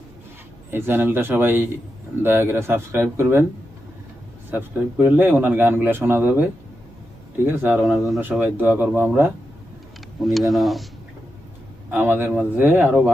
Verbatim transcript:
এই চ্যানেলটা সবাই দয়া করে সাবস্ক্রাইব করবেন। সাবস্ক্রাইব করলে ওনার গানগুলো শোনা যাবে, ঠিক আছে। আর ওনার জন্য সবাই দোয়া করবো আমরা, উনি যেন আমাদের মধ্যে আরো